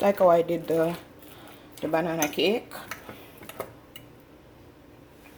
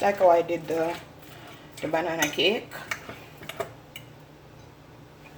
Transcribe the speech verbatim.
Like how I did the, the banana cake.